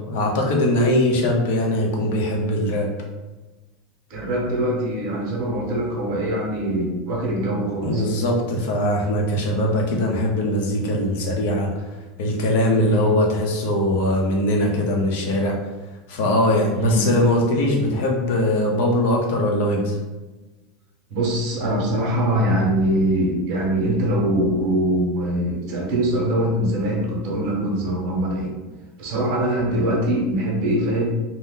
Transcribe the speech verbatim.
اعتقد ان اي شاب يعني هيكون بيحب الراب. الراب دلوقتي يعني زي ما قلت لك هو ايه يعني واكل الجو خالص. بالظبط، فاحنا كشباب اكيد هنحب المزيكا السريعة، الكلام اللي هو تحسه مننا كده من الشارع. فاه يعني، بس ما قلتليش بتحب بابلو اكتر ولا ويجز؟ بص انا بصراحه يعني يعني انت لو سالتني السؤال دوت من زمان كنت اقول لك ويجز ولا محمد حلمي. بصراحه انا دلوقتي بحب ايه فاهم